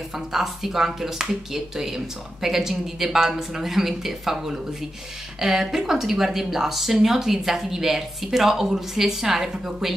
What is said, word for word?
è fantastico anche lo specchietto e insomma i packaging di The Balm sono veramente favolosi. Eh, per quanto riguarda i blush ne ho utilizzati diversi, però ho voluto selezionare proprio quelli